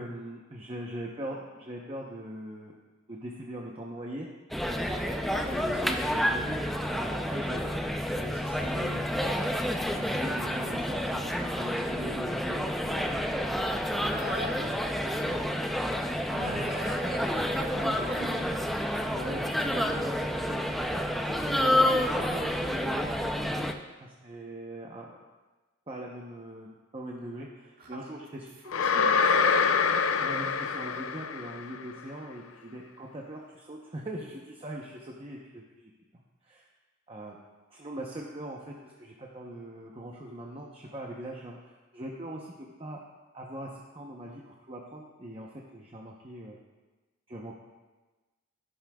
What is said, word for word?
Hem, j'ai j'avais peur j'avais peur de de décéder en étant noyé. C'est ah, pas à la même, heu, pas au même degré. Mais un jour j'étais su j'avais l'impression de dire que dans le milieu de l'océan et puis beh, quand tu as peur, tu sautes. J'ai dit ça et je fais sauter et puis depuis j'ai plus peur. Heu, sinon ma seule peur en fait, parce que j'ai pas peur de grand chose maintenant, je sais pas avec l'âge, hein, j'avais peur aussi de pas avoir assez de temps dans ma vie pour tout apprendre et en fait, j'ai remarqué, heu, que mon